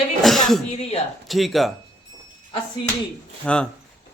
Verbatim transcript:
ਇਹ ਵੀ ਪਚਾਸੀ ਦੀ ਆ। ਠੀਕ ਆ। अस्सी ਦੀ। ਹਾਂ